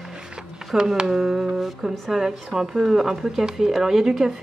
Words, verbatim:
comme, euh, comme ça là, qui sont un peu, un peu café. Alors il y a du café